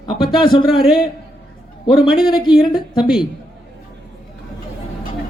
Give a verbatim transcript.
அப்பதான் சொல்றாரு ஒரு மனிதனுக்கு இரண்டு தம்பி